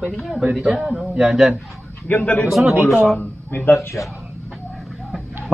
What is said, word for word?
Pwede dyan. Pwede dyan. Oh. Yan, dyan. Ganda rin itong bulusan. May dot siya.